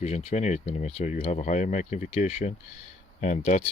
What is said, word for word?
Fusion twenty-eight millimeter, you have a higher magnification, and that's